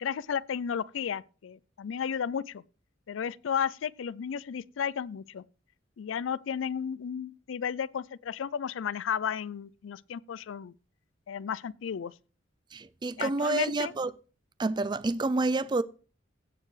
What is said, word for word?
gracias a la tecnología, que también ayuda mucho, pero esto hace que los niños se distraigan mucho y ya no tienen un nivel de concentración como se manejaba en, en los tiempos eh, más antiguos. ¿Y cómo ella, ah, perdón, ¿y cómo ella